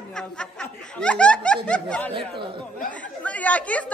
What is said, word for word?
Y aquí estoy.